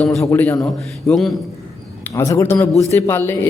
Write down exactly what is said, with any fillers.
তোমরা সকলেই জানো, এবং আশা করি তোমরা বুঝতে পারলে।